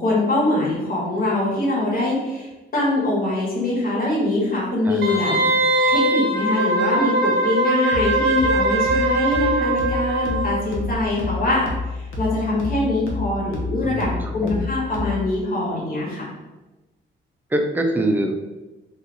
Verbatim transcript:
คนเป้าหมายของเราที่เราได้ตั้งเอาไว้ใช่ไหมคะแล้วอย่างงี้ค่ะคุณมีครับแบบเทคนิคไหมคะหรือว่ามีกฎง่ายๆที่เอาไว้ใช้นะคะในการตัดสินใจค่ะว่าเราจะทำแค่นี้พอหรือระดับครับผม คุณภาพประมาณนี้พออย่างเงี้ยค่ะก็ก็คือ